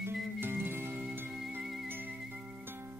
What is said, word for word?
(no speech)